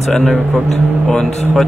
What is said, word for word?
zu Ende geguckt und heute